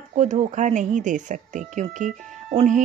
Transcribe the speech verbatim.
आपको धोखा नहीं दे सकते, क्योंकि उन्हें